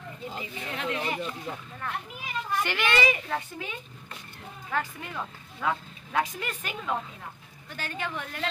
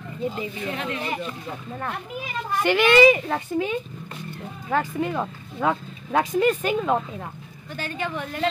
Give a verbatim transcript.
ये देवी शिवी लक्ष्मी लक्ष्मी लक्ष्मी सिंह लौटेगा। पता नहीं क्या बोल रहे।